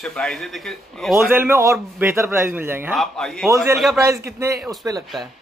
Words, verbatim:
Price है देखिए, wholesale में और बेहतर प्राइस मिल जाएंगे। आप आइए, होलसेल का प्राइस कितने उस पे लगता है?